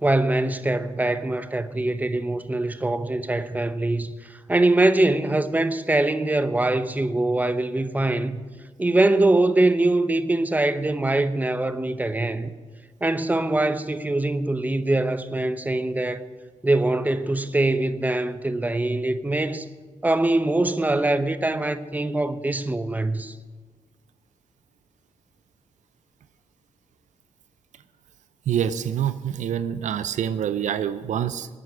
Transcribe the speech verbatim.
while men step back must have created emotional storms inside families. And imagine husbands telling their wives, "You go, I will be fine," even though they knew deep inside they might never meet again. And some wives refusing to leave their husbands, saying that they wanted to stay with them till the end. It makes uh, me emotional every time I think of these moments. Yes, you know, even uh, same Ravi. I once